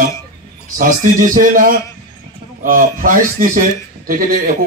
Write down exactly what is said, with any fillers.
শাস্তি দিছে না প্রাইজ দিছে সেখানে